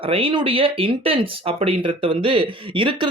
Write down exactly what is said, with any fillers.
ரெயினுடைய intense அப்படின்றத வந்து இருக்கிற